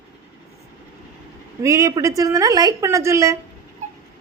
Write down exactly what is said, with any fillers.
Video பிடிச்சிருந்தனா like பண்ண சொல்லு.